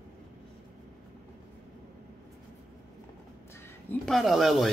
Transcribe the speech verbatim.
Em paralelo a